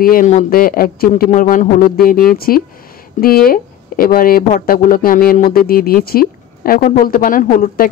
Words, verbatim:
দিয়ে এর মধ্যে এক চিমটি পরিমাণ হলুদ দিয়ে নিয়েছি। দিয়ে এবারে ভর্তাগুলোকে আমি এর মধ্যে দিয়ে দিয়েছি। এখন বলতে পারেন হলুদটাকে